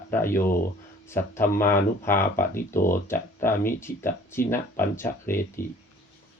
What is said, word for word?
ระโยสัทธมานุภาปฏิโตจัตตามิชิตะชินะปัญชเรติ